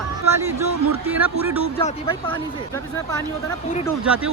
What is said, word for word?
वाली जो मूर्ति है ना पूरी डूब जाती है भाई पानी से, जब इसमें पानी होता है ना पूरी डूब जाती है।